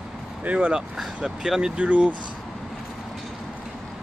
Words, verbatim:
Et voilà, la pyramide du Louvre.